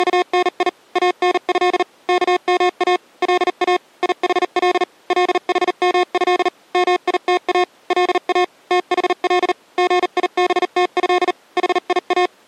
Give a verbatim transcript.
(no speech)